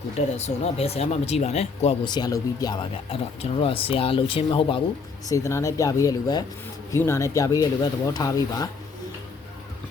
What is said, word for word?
တက်တယ်ဆိုတော့ဘယ်ဆရာမှမကြည့်ပါနဲ့ကိုယ့်အကိုဆရာလုပ်ပြီးပြပါဗျအဲ့တော့ကျွန်တော်တို့ကဆရာလုပ်ချင်းမဟုတ်ပါဘူးစေတနာနဲ့ပြပေးရလို့ပဲယူနာနဲ့ပြပေးရလို့ပဲသဘောထားပြီးပါ